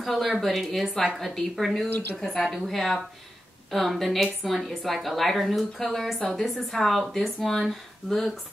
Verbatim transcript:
color, but it is like a deeper nude because I do have um, the next one is like a lighter nude color. So this is how this one looks.